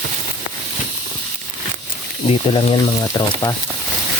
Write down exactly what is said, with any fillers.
Dito lang yan mga tropa.